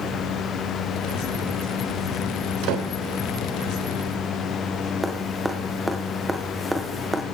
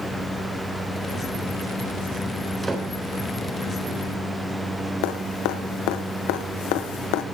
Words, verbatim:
(no speech)